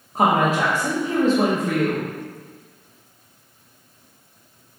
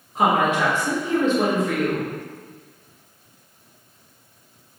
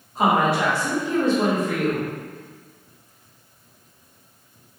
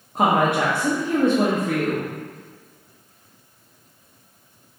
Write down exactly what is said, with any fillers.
Comrade Jackson, here is one for you.